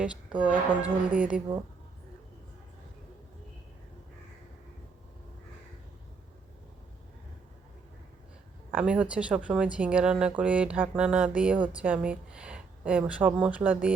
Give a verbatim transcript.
তো এখন ঝোল দিয়ে দিব। আমি হচ্ছে সবসময় ঝিঙ্গা রান্না করে ঢাকনা না দিয়ে হচ্ছে আমি সব মশলা দিয়ে